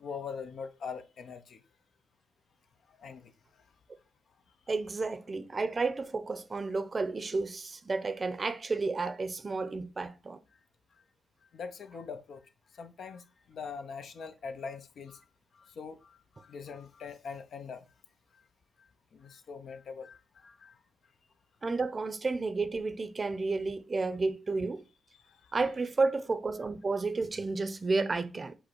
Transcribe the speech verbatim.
overwhelmed or energy angry. Exactly. I try to focus on local issues that I can actually have a small impact on. That's a good approach. Sometimes the national headlines feels so distant and, and uh, instrumentable. And the constant negativity can really uh, get to you. I prefer to focus on positive changes where I can.